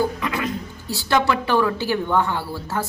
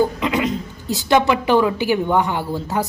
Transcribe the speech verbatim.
ಇಷ್ಟಪಟ್ಟವರೊಟ್ಟಿಗೆ ವಿವಾಹ ಆಗುವಂತಹ